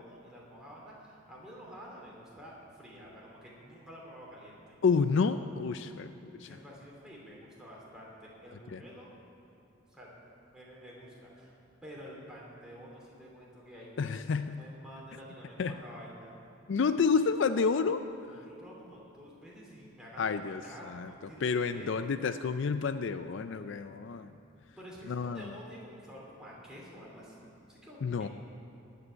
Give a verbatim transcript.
y la almohábana, a mí la almohábana me gusta fría, como que nunca la pruebo caliente. Uh, no, uy, siempre ha sido fría y me gusta bastante. El buñuelo, o sea, me, me gusta, pero el pan de bono sí te cuento que hay, no hay manera ni la misma vaina. ¿No te gusta el pan de bono? Yo lo pruebo como dos veces y me agarro. Ay, Dios santo, pero ¿en dónde te has comido el pan de bono, güey? Pero es que el pan de bono tiene un sabor como a queso o algo así. No.